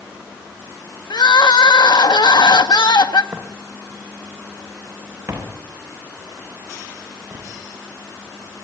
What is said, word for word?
(no speech)